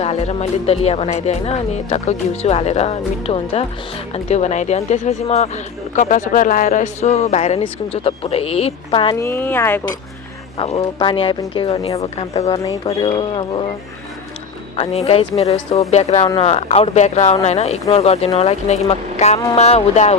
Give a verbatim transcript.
हालेर मैले दलिया बनाइदिएँ हैन अनि टक्क घिउचु हालेर मिठो हुन्छ अनि त्यो बनाइदिएँ अनि त्यसपछि म कपडा सपडा लाएर यसो बाहिर निस्किन्छु त पुरै पानी आएको अब पानी आए पनि के गर्ने अब काम त गर्नै पर्यो अब अनि गाइज मेरो यस्तो ब्याकग्राउन्ड आउट ब्याकग्राउन्ड हैन इग्नोर गरिदिनु होला किनकि म काममा हुँदा